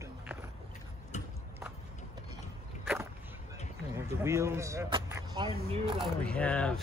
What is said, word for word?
We have the wheels. We have